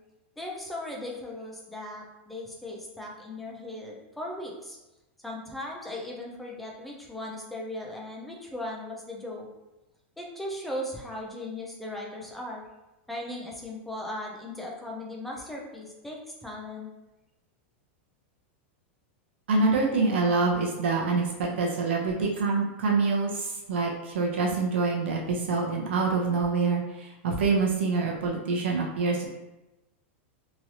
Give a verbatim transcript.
They're so ridiculous that they stay stuck in your head for weeks. Sometimes I even forget which one is the real and which one was the joke. It just shows how genius the writers are. Turning a simple ad into a comedy masterpiece takes talent. Another thing I love is the unexpected celebrity cam- cameos, like you're just enjoying the episode and out of nowhere, a famous singer or politician appears